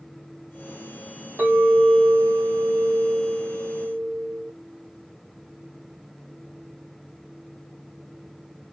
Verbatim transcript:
(no speech)